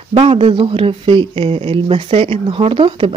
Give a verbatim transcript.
بعد ظهر في المساء النهاردة هتبقى